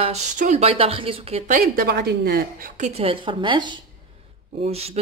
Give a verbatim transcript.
شفتوا البيضه خليته كيطيب. دابا غادي حكيت الفرماج وجبن